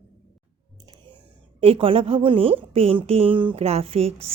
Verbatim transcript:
এই কলা ভবনে পেন্টিং, গ্রাফিক্স,